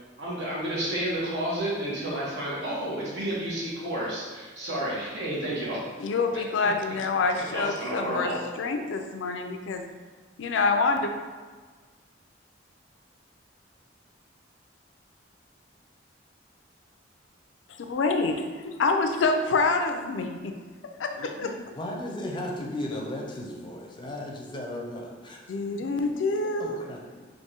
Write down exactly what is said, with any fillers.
I'm, I'm going to stay in the closet until I find, oh, it's B W C course. Sorry. Hey, thank you all. You will be glad to know I showed some restraint this morning because, you know, I wanted to Wait, I was so proud of me. Why does it have to be an Alexis voice? I just, I don't know. Do, do, do.